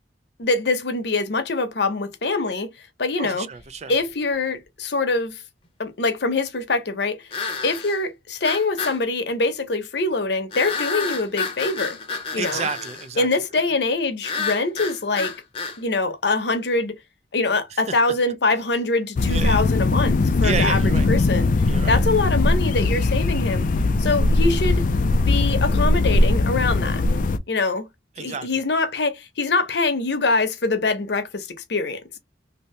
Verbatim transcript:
that this wouldn't be as much of a problem with family, but, you Oh, for know, sure, for sure. if you're sort of um, like, from his perspective, right? If you're staying with somebody and basically freeloading, they're doing you a big favor, you know? Exactly, In exactly. this day and age, rent is, like, you know, a hundred you know, a thousand five hundred to two Yeah. thousand a month for Yeah, the yeah, you're average right. person. You're right. That's a lotta money that you're saving him, so he should be accommodating around that, you know? He Exactly. he's not pay he's not paying you guys for the bed and breakfast experience.